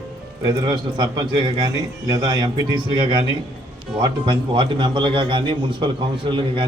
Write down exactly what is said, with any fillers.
reservation సర్పంచ్గా కానీ లేదా ఎంపీటీసీలుగా కానీ వార్డు వార్డు మెంబర్లుగా కానీ మున్సిపల్ కౌన్సిలర్లుగా కానీ